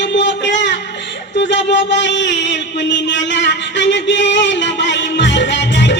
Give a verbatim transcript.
मोकळा तुझा मोबाईल कुणी नेला आणि गेला बाई माझा